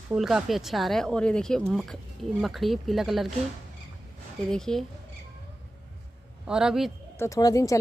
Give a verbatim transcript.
फूल काफ़ी अच्छा आ रहा है। और ये देखिए मख मखड़ी पीला कलर की, ये देखिए। और अभी तो थोड़ा दिन चल